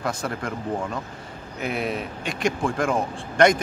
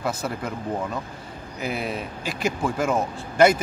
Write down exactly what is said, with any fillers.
passare per buono, eh, e che poi però dai